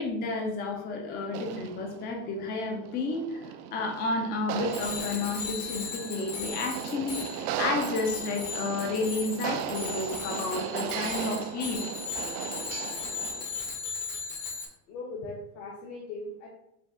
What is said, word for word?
It does offer a different perspective. I have been uh, on a bit of a non-fiction kick lately. Actually, I just read a really insightful book about the science of sleep. Oh, that's fascinating.